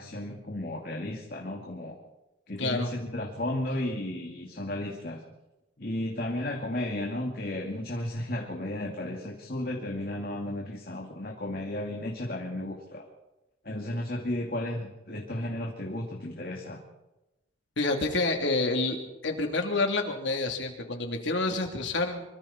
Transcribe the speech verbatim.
acción como realista, ¿no? Como que tienen Claro. cierto trasfondo y, y son realistas. Y también la comedia, ¿no? Que muchas veces la comedia me parece absurda y termina no dándome risa, ¿no? Pero una comedia bien hecha también me gusta. Entonces no sé a ti de cuáles de estos géneros te gusta o te interesa. Fíjate que eh, el- en primer lugar la comedia siempre. Cuando me quiero desestresar,